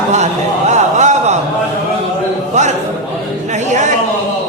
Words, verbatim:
बात है, वाह वाह वाह, फर्क नहीं है।